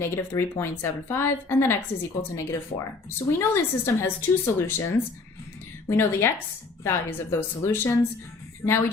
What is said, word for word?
negative three point seven five, and then x is equal to negative four. So we know this system has two solutions. We know the x values of those solutions. Now we